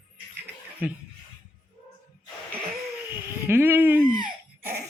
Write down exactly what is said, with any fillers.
Hmm.